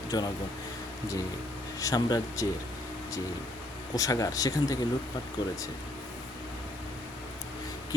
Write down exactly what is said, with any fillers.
জনগণ যে সাম্রাজ্যের যে কোষাগার সেখান থেকে লুটপাট করেছে।